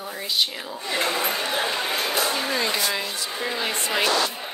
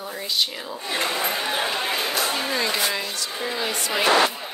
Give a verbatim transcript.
Mallory's channel. Alright guys, barely swiping.